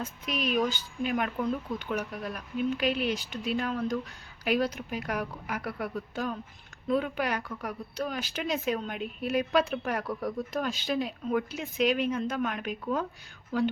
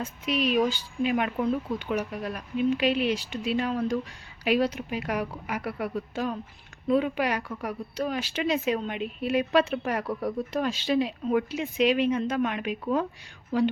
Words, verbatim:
ಜಾಸ್ತಿ ಯೋಚನೆ ಮಾಡಿಕೊಂಡು ಕೂತ್ಕೊಳ್ಳೋಕ್ಕಾಗಲ್ಲ. ನಿಮ್ಮ ಕೈಲಿ ಎಷ್ಟು ದಿನ ಒಂದು ಐವತ್ತು ರೂಪಾಯಿಗೆ ಹಾಕೋ ಹಾಕೋಕ್ಕಾಗುತ್ತೋ, ನೂರು ರೂಪಾಯಿ ಹಾಕೋಕ್ಕಾಗುತ್ತೋ ಅಷ್ಟನ್ನೇ ಸೇವ್ ಮಾಡಿ, ಇಲ್ಲ ಇಪ್ಪತ್ತು ರೂಪಾಯಿ ಹಾಕೋಕ್ಕಾಗುತ್ತೋ ಅಷ್ಟೇ. ಒಟ್ಲಿ ಸೇವಿಂಗ್ ಅಂತ ಮಾಡಬೇಕು. ಒಂದು